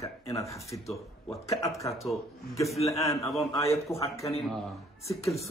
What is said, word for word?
inaad xafido waad ka adkaato gaflaan adoon aayad ku xakanin si